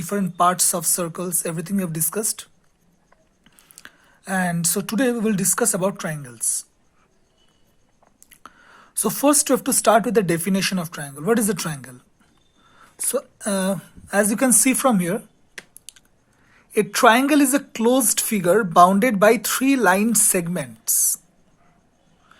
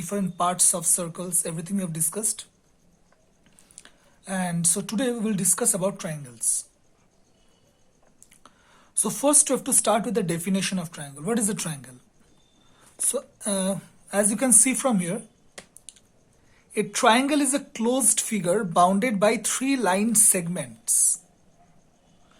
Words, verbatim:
different parts of circles, everything we have discussed. And so today we will discuss about triangles. So first we have to start with the definition of triangle. What is a triangle? So uh, as you can see from here, a triangle is a closed figure bounded by three line segments.